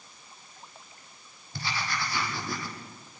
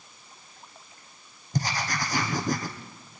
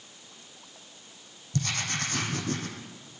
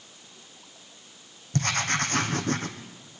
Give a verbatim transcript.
(no speech)